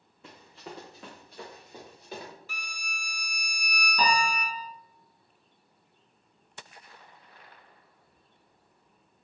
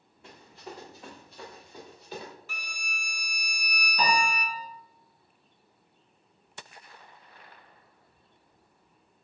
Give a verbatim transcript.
(no speech)